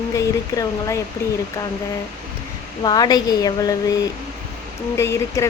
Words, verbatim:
இங்கே இருக்கிறவங்களாம் எப்படி இருக்காங்க, வாடகை எவ்வளவு, இங்கே இருக்கிற